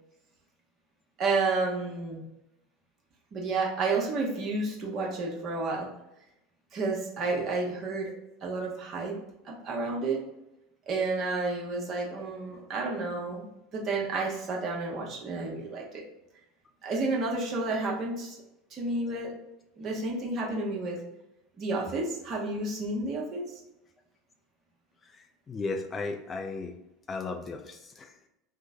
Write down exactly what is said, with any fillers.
Um, but yeah, I also refused to watch it for a while because I I'd heard a lot of hype up around it, and I was like, mm, I don't know. But then I sat down and watched it, and I really liked it. I think another show that happened to me with the same thing happened to me with The Office. Have you seen The Office? Yes, I I I love The Office.